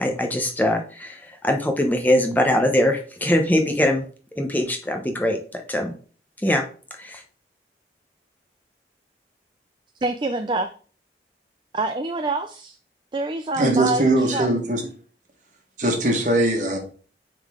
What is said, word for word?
I, I just, uh, I'm hoping we get his butt out of there, get him, maybe get him impeached. That'd be great. But um, yeah. Thank you, Linda. Uh, anyone else? There is on. And just to also just just to say. Uh,